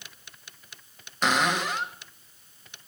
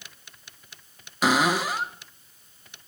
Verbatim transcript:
(no speech)